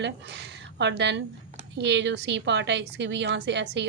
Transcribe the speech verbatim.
और देन ये जो सी पार्ट है इसकी भी यहाँ से ऐसे ही